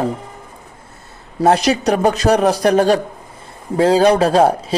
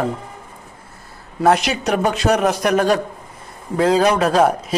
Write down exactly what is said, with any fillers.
नाशिक त्र्यंबकेश्वर रस्त्यालगत बेळगाव ढगा हे